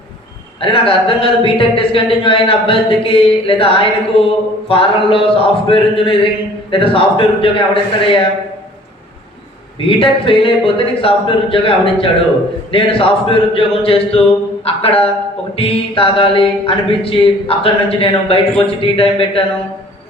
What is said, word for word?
అరే నాకు అర్థం కాదు, బీటెక్ డిస్కంటిన్యూ అయిన అభ్యర్థికి లేదా ఆయనకు ఫారెన్లో సాఫ్ట్వేర్ ఇంజనీరింగ్ లేదా సాఫ్ట్వేర్ ఉద్యోగం ఎవడిస్తాడయ్యా? బీటెక్ ఫెయిల్ అయిపోతే నీకు సాఫ్ట్వేర్ ఉద్యోగం ఎవడిచ్చాడు? నేను సాఫ్ట్వేర్ ఉద్యోగం చేస్తూ అక్కడ ఒక టీ తాగాలి అనిపించి అక్కడి నుంచి నేను బయటకు వచ్చి టీ టైం పెట్టాను.